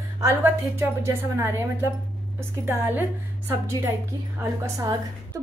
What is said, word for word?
आलू का थेचा जैसा बना रहे हैं, मतलब उसकी दाल सब्जी टाइप की, आलू का साग। तो